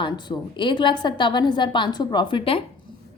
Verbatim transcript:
पाँच सौ एक लाख सत्तावन हज़ार पाँच सौ प्रॉफिट है।